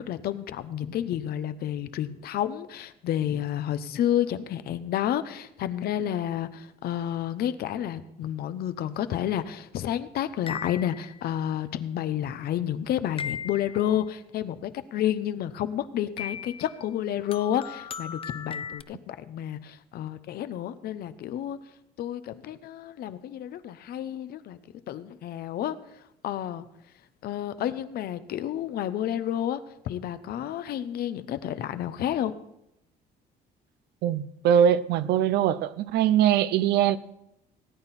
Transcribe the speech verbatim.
rất là tôn trọng những cái gì gọi là về truyền thống, về ờ, hồi xưa chẳng hạn đó. Thành ra là ờ, ngay cả là mọi người còn có thể là sáng tác lại nè, ờ, trình bày lại những cái bài nhạc bolero theo một cái cách riêng, nhưng mà không mất đi cái cái chất của bolero á, mà được trình bày từ các bạn mà ờ, trẻ nữa. Nên là kiểu tôi cảm thấy nó là một cái gì đó rất là hay, rất là kiểu tự hào á. ờ ờ ơ, nhưng mà kiểu ngoài bolero á thì bà có hay nghe những cái thể loại nào khác không? Ừ. Bolero, ngoài bolero là tớ cũng hay nghe e đê em.